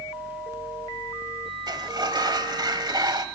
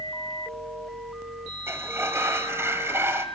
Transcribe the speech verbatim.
(no speech)